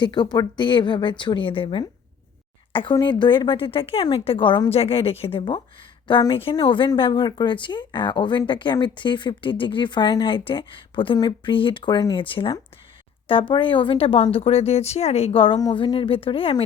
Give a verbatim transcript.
ঠিক উপর দিয়ে এভাবে ছড়িয়ে দেবেন। এখন এই দইয়ের বাটিটাকে আমি একটা গরম জায়গায় রেখে দেব। তো আমি এখানে ওভেন ব্যবহার করেছি। ওভেনটাকে আমি থ্রি ফিফটি ডিগ্রি ফারেনহাইটে প্রথমে প্রিহিট করে নিয়েছিলাম। তারপরে এই ওভেনটা বন্ধ করে দিয়েছি আর এই গরম ওভেনের ভেতরেই আমি